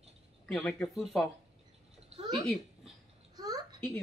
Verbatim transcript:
You know, make your food fall. Huh? Eat, eat. Huh? Eat, eat.